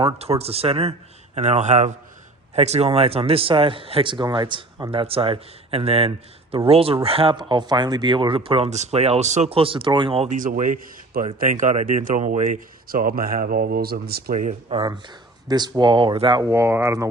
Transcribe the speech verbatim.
more towards the center, and then I'll have hexagon lights on this side, hexagon lights on that side, and then the rolls of wrap I'll finally be able to put on display. I was so close to throwing all these away, but thank God I didn't throw them away. So I'm gonna have all those on display on this wall or that wall. I don't know.